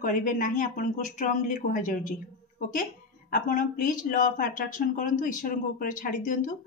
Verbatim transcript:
करेंगे ना आपन को स्ट्रांगली कह जाउची। ओके, आपण प्लीज लॉ ऑफ अट्रैक्शन करंतु, ईश्वर को ऊपर छाड़ी दियंतु।